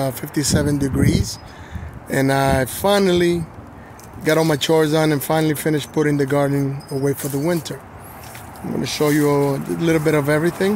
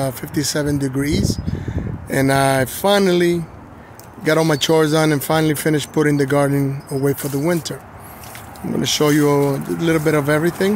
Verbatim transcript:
Uh, fifty-seven degrees, and I finally got all my chores done and finally finished putting the garden away for the winter. I'm going to show you a little bit of everything.